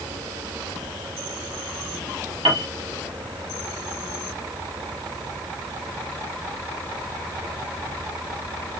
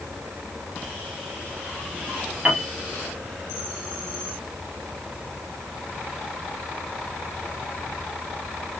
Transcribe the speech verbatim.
(no speech)